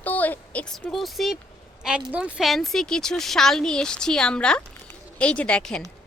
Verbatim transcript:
এত এক্সক্লুসিভ একদম ফ্যান্সি কিছু শাল নিয়ে এসেছি আমরা। এই যে দেখেন,